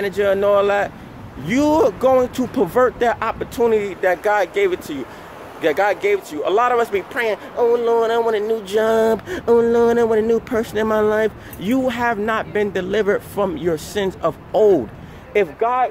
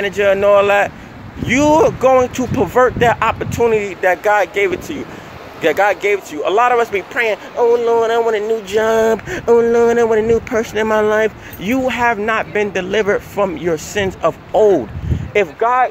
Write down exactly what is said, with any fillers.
manager and all that, you're going to pervert that opportunity that God gave it to you. That God gave it to you. A lot of us be praying, oh Lord, I want a new job. Oh Lord, I want a new person in my life. You have not been delivered from your sins of old. If God